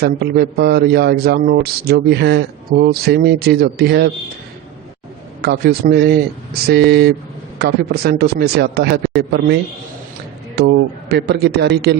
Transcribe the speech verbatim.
Sample paper या exam notes जो भी हैं वो सेम ही चीज़ होती है। काफ़ी उसमें से काफ़ी परसेंट उसमें से आता है पेपर में। तो पेपर की तैयारी के